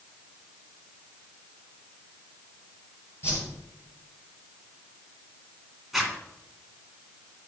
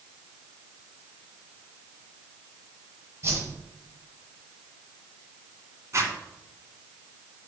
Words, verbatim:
(no speech)